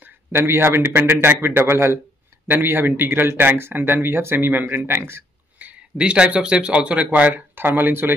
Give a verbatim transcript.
Then we have independent tank with double hull. Then we have integral tanks, and then we have semi-membrane tanks. These types of ships also require thermal insulation